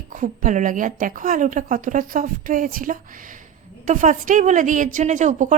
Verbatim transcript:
খুব ভালো লাগে। আর দেখো আলুটা কতটা সফট হয়েছিল। তো ফার্স্টেই বলে দিই এর জন্য যে উপকরণ